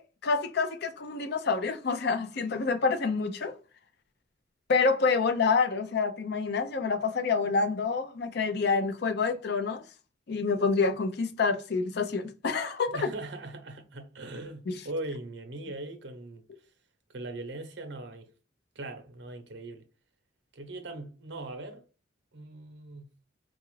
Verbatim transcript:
casi, casi que es como un dinosaurio, o sea, siento que se parecen mucho, pero puede volar, o sea, ¿te imaginas? Yo me la pasaría volando, me creería en Juego de Tronos y me pondría a conquistar civilizaciones. Uy, mi amiga ahí con, con la violencia, no hay. Claro, no, increíble. Creo que yo también. No, a ver. mm,